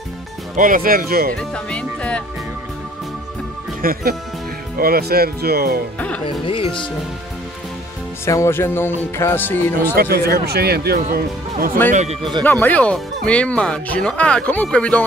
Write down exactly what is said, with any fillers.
Hola Sergio! Direttamente. Hola Sergio! Bellissimo! Stiamo facendo un casino. Infatti non si capisce niente, io non so, non so ma, mai che cos'è. No, questo. Ma io mi immagino. Ah, comunque vi do